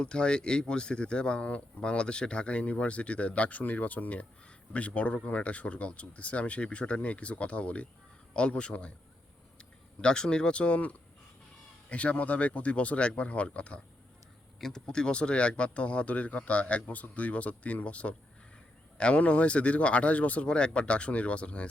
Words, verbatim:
বলতে হয় এই পরিস্থিতিতে বাংলাদেশে ঢাকা ইউনিভার্সিটিতে ডাকসু নির্বাচন নিয়ে বেশ বড় রকমের একটা শোরগোল চলতেছে। আমি সেই বিষয়টা নিয়ে কিছু কথা বলি অল্প সময়ে। ডাকসু নির্বাচন হিসাব মোতাবেক প্রতি বছরে একবার হওয়ার কথা, কিন্তু প্রতি বছরে একবার তো হওয়া দূরের কথা, এক বছর দুই বছর তিন বছর এমনও হয়েছে দীর্ঘ আঠাশ বছর পরে একবার ডাকসু নির্বাচন হয়েছে।